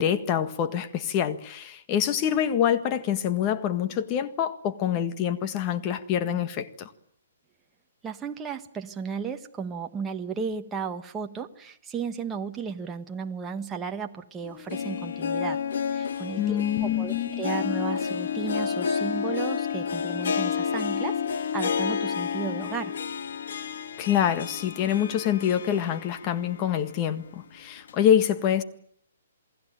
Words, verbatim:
libreta o foto especial. ¿Eso sirve igual para quien se muda por mucho tiempo o con el tiempo esas anclas pierden efecto? Las anclas personales como una libreta o foto siguen siendo útiles durante una mudanza larga porque ofrecen continuidad. Con el tiempo podés crear Mm, nuevas rutinas o símbolos que complementen esas anclas, adaptando tu sentido de hogar. claro, sí, tiene mucho sentido que las anclas cambien con el tiempo. Oye, ¿y se puede